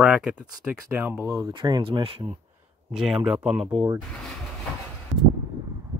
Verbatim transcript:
bracket that sticks down below the transmission jammed up on the board.